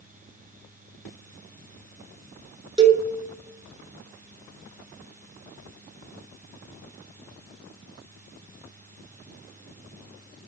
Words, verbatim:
(no speech)